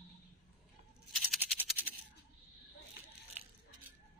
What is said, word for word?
(no speech)